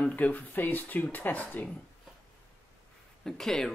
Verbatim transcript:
and go for phase two testing. Okay.